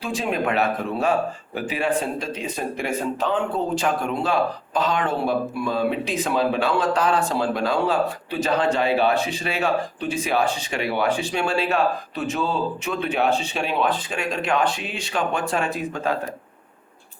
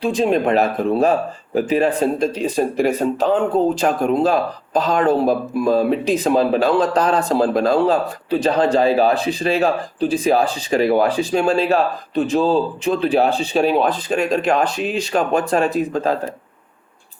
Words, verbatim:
तुझे मैं बड़ा करूंगा, तेरा संतति तेरे संतान को ऊंचा करूंगा, पहाड़ों मिट्टी समान बनाऊंगा, तारा समान बनाऊंगा। तू जहां जाएगा आशीष रहेगा, तू जिसे आशीष करेगा वो आशीष में बनेगा, तू जो जो तुझे आशीष करेंगे वो आशीष करेगा करके आशीष का बहुत सारा चीज बताता है।